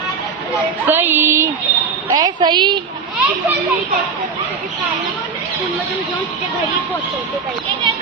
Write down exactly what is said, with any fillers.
सई ए सई घरी पोहोचवते